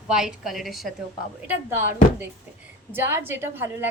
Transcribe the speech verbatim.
White কালারের সাথেও পাবো। এটা দারুণ দেখতে, যার যেটা ভালো